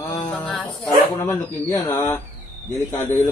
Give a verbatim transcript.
Ah, kala ko naman leukemia na delikado yung